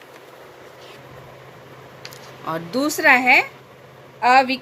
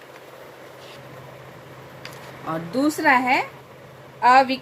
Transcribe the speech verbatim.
और दूसरा है अविक